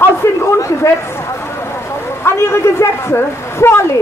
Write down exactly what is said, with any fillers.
aus dem Grundgesetz an ihre Gesetze vorlegen.